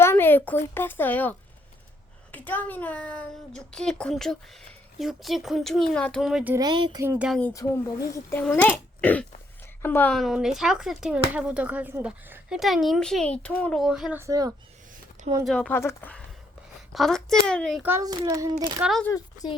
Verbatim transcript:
귀뚜라미를 구입했어요. 귀뚜라미는 육지 곤충, 육지 곤충이나 동물들의 굉장히 좋은 먹이기 때문에 한번 오늘 사육 세팅을 해보도록 하겠습니다. 일단 임시 이 통으로 해놨어요. 먼저 바닥 바닥재를 깔아주려 했는데 깔아줄지